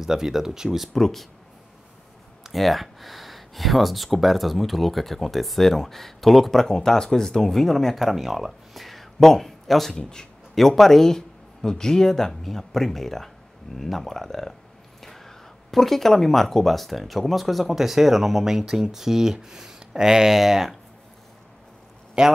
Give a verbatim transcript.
da vida do tio Spruque. É, e umas descobertas muito loucas que aconteceram. Tô louco pra contar, as coisas estão vindo na minha caraminhola. Bom, é o seguinte, eu parei no dia da minha primeira namorada. Por que que ela me marcou bastante? Algumas coisas aconteceram no momento em que é,